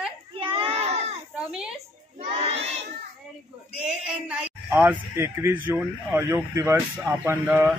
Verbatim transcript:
आज एकवीस जून योग दिवस आपण